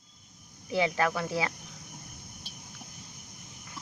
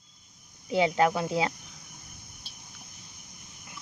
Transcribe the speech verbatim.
y alta con día